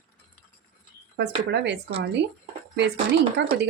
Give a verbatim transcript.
పసుపు కూడా వేసుకోవాలి. వేసుకొని ఇంకా కొద్దిగా